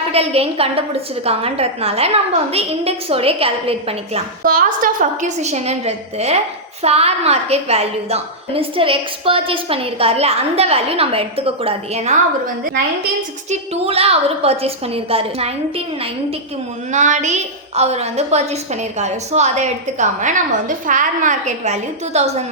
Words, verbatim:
Capital gain கண்டுபிடிச்சிருக்காங்கன்றதுனால நம்ம வந்து இண்டெக்ஸோடய calculate பண்ணிக்கலாம். Cost of அக்யூசிஷன்ன்றது fair market value தான். மிஸ்டர் எக்ஸ் பர்ச்சேஸ் பண்ணியிருக்காருல அந்த வேல்யூ நம்ம எடுத்துக்க கூடாது. ஏன்னா அவர் வந்து நைன்டீன் சிக்ஸ்டி டூல அவர் பர்ச்சேஸ் பண்ணியிருக்காரு. நைன்டீன் நைன்டிக்கு முன்னாடி அவர் வந்து பர்ச்சேஸ் பண்ணியிருக்காரு. ஸோ அதை எடுத்துக்காம நம்ம வந்து fair market value two thousand